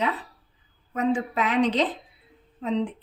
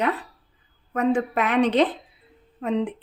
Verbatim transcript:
ಒಂದು ಪ್ಯಾನಿಗೆ ಒಂದು